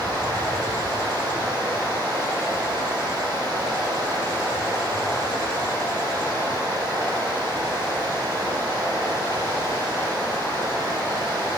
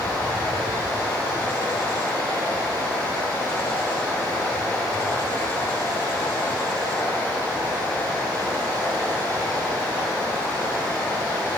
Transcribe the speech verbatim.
(no speech)